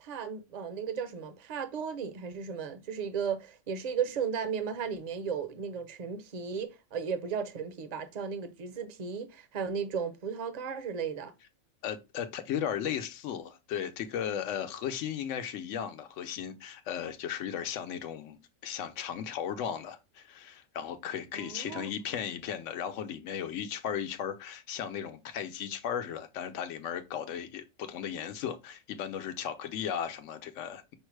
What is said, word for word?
帕呃，那个叫什么帕多里还是什么，就是一个也是一个圣诞面包，它里面有那种陈皮，呃，也不叫陈皮吧，叫那个橘子皮，还有那种葡萄干儿之类的。呃呃，它有点类似，对，这个呃核心应该是一样的，核心呃就是有点像那种像长条状的，然后可以可以切成一哦，片一片的，然后里面有一圈儿一圈儿像那种太极圈儿似的，但是它里面搞的也不同的颜色，一般都是巧克力啊什么这个